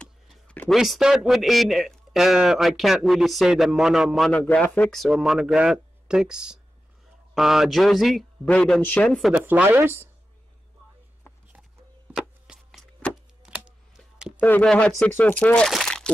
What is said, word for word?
We start with a, uh, I can't really say the mono monographics or monographics. Uh, jersey, Braden Shen for the Flyers. There we go, Hot six oh four.